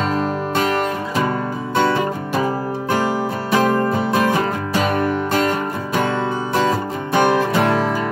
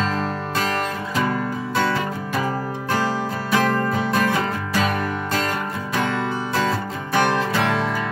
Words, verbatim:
(no speech)